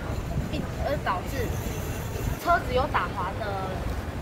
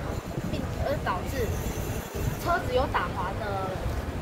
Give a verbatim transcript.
而导致车子有打滑的